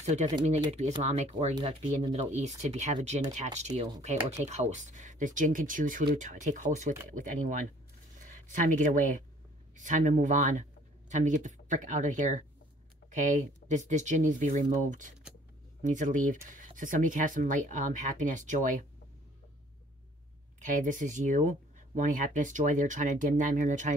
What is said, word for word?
So it doesn't mean that you have to be Islamic or you have to be in the Middle East to be, have a jinn attached to you, okay? Or take host. This jinn can choose who to t take host with with anyone. It's time to get away. It's time to move on. It's time to get the frick out of here, okay? This this jinn needs to be removed. It needs to leave. So somebody can have some light, um, happiness, joy. Okay, this is you wanting happiness, joy. They're trying to dim them here, and they're trying to